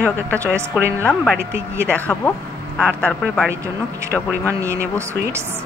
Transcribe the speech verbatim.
হোক একটা চয়েস করে নিলাম, বাড়িতে গিয়ে দেখাবো। আর তারপরে বাড়ির জন্য কিছুটা পরিমাণ নিয়ে নেব সুইটস।